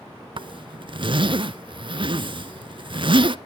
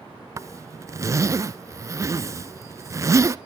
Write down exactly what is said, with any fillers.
(no speech)